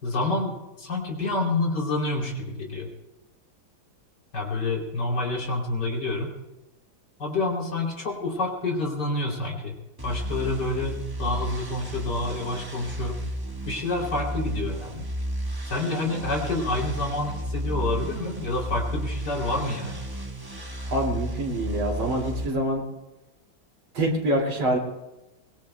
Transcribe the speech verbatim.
Zaman sanki bir anda hızlanıyormuş gibi geliyor. Yani böyle normal yaşantımda gidiyorum. Ama bir anda sanki çok ufak bir hızlanıyor sanki. Başkaları böyle daha hızlı konuşuyor, daha yavaş konuşuyor. Bir şeyler farklı gidiyor yani. Sence hani herkes aynı zamanı hissediyor olabilir mi? Ya da farklı bir şeyler var mı yani? Abi mümkün değil ya. Zaman hiçbir zaman tek bir akış halinde